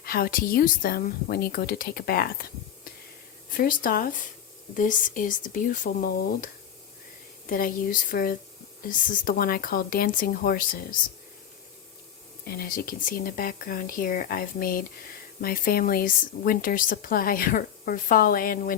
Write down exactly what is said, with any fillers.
how to use them when you go to take a bath. First off, this is the beautiful mold that I use for, this is the one I call Dancing Horses. And as you can see in the background here, I've made my family's winter supply, or, or fall and winter